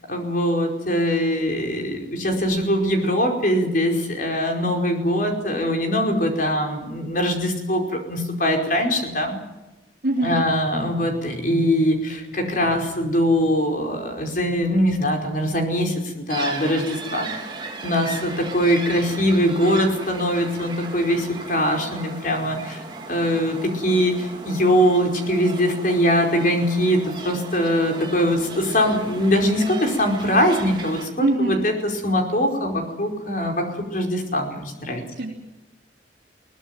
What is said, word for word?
Вот, э, щас я живу в Европе, здесь, э, Новый год, э, не Новый год, а, м, Рождество пр наступает раньше, да. Мгм. А, вот, и как раз до за ну, не знаю, там, наверно, за месяц до до Рождества у нас такой красивый город становится, он такой весь украшенный, прямо, э, такие ёлочки везде стоят, огоньки. Это просто такой вот с сам даже не сколько сам праздник, а вот сколько Мгм. вот эта суматоха вокруг, э, вокруг Рождества мне очень нравится.